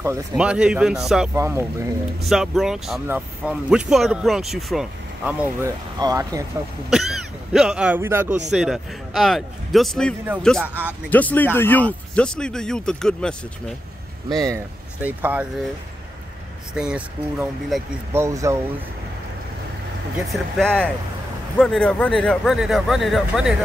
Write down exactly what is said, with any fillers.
Mott Haven, South, from over here. South Bronx? I'm not from Which part side. of the Bronx you from? I'm over it. Oh, I can't talk to you. Yo, all right, we're not gonna say that. All right, just leave, you know, just, just leave the youth, ops. just leave the youth a good message, man. Man, stay positive, stay in school, don't be like these bozos. Get to the bag, run it up, run it up, run it up, run it up, run it up.